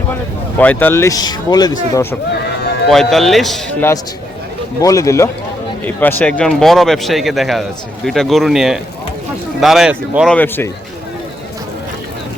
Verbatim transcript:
পঁয়তাল্লিশ বলে দিচ্ছে দর্শক, পঁয়তাল্লিশ লাস্ট বলে দিল। এই পাশে একজন বড় ব্যবসায়ীকে দেখা যাচ্ছে, দুইটা গরু নিয়ে দাঁড়ায় আছে, বড় ব্যবসায়ী।